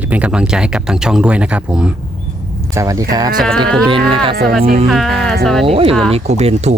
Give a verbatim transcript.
จะเป็นกำลังใจให้กับทางช่องด้วยนะครับผมสวัสดีครับสวัสดีครูเบนนะครับผมสวัสดีค่ะโอ้ยวันนี้ครูเบนถูก